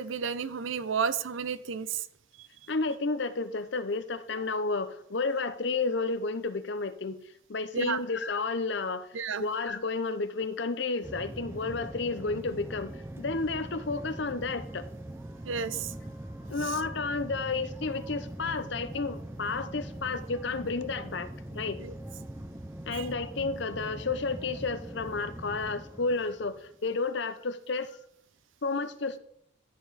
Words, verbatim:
We'll be learning how many wars, how many things. And I think that is just a waste of time now. Uh, World War Three is only going to become, I think, by Yeah, seeing this all uh, yeah, wars going on between countries. I think World War Three is going to become. Then they have to focus on that, yes, not on the history which is past. I think past is past. You can't bring that back, right? yes, And I think uh, the social teachers from our co- school also, they don't have to stress so much to